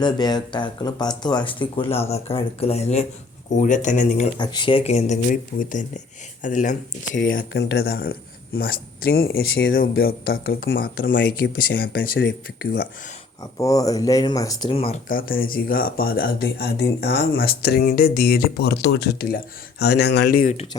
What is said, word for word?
ഉപയോക്താക്കൾ പത്ത് വർഷത്തിൽ കൂടുതൽ ആധാർ കാർഡ് എടുക്കുന്നതിന് കൂടെ തന്നെ നിങ്ങൾ അക്ഷയ കേന്ദ്രങ്ങളിൽ പോയി തന്നെ അതെല്ലാം ശരിയാക്കേണ്ടതാണ്. മസ്റ്ററിങ് ചെയ്ത ഉപയോക്താക്കൾക്ക് മാത്രമായിരിക്കും ഇപ്പോൾ ക്ഷേമ പെൻഷൻ ലഭിക്കുക. അപ്പോൾ എല്ലാവരും മസ്റ്ററിങ് മറക്കാതെ തന്നെ ചെയ്യുക. അപ്പോൾ അത് അത് അതിന് ആ മസ്റ്ററിങ്ങിൻ്റെ തീയതി പുറത്തു വിട്ടിട്ടില്ല. അത് ഞങ്ങളുടെ യൂട്യൂബ്